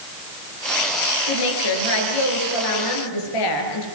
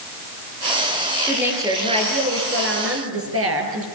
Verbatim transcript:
Good-natured, and I deal with Philomel's despair, and